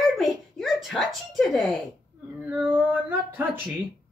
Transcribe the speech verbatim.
scared me. You're touchy today. No, I'm not touchy.